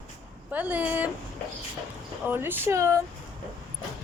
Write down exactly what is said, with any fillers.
Balım. Oğluşum.